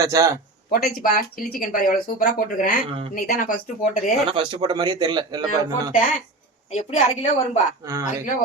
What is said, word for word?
போட்டுச்சுப்பா. Chilli chicken பாரு எவ்வளவு சூப்பரா போட்டுருக்கேன். இன்னைக்கு தான் நான் ஃபர்ஸ்ட் போட்டது. ஆனா ஃபர்ஸ்ட் போட்ட மாதிரியே தெரியல. போட்டேன். எப்படி அரை கிலோ வரும்பா? அரை கிலோ